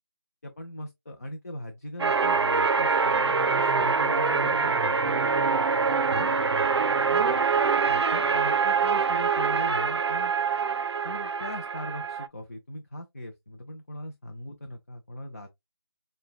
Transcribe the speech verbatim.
की आपण मस्त आणि ते भाजी काय होती ना इतकी मस्त होती ना ती शेवभाजी आणि म्हणजे जर कॉफी तुम्ही सुरू केली आहे ना, तर तुम्ही प्या Starbucksची कॉफी. तुम्ही खा के-एफ-सीमध्ये पण कोणाला सांगू तर नका. कोणाला दाख